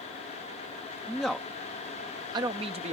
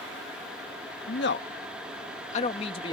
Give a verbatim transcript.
No, I don't mean to be